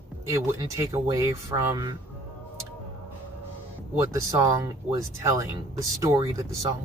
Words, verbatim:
it wouldn't take away from what the song was telling, the story that the song